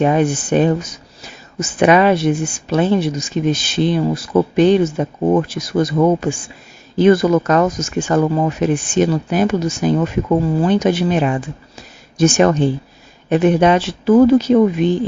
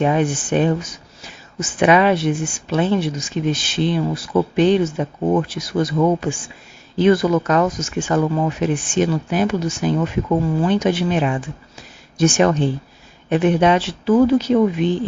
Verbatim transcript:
oficiais e servos, os trajes esplêndidos que vestiam os copeiros da corte e suas roupas, e os holocaustos que Salomão oferecia no templo do Senhor, ficou muito admirada. Disse ao rei: é verdade tudo o que ouvi